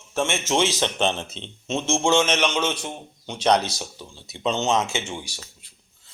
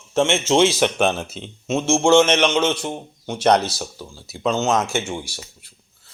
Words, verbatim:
તમે જોઈ શકતા નથી. હું દુબળો ને લંગડો છું, હું ચાલી શકતો નથી, પણ હું આંખે જોઈ શકું છું.